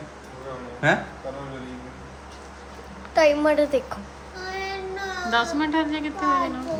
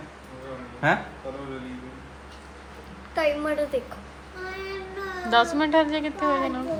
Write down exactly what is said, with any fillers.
ਹੈ ਟਾਈਮਰ ਦੇਖੋ ਦਸ ਮਿੰਟ ਹਰ ਜੇ ਕਿੱਥੇ ਹੋ ਜਾਣਾ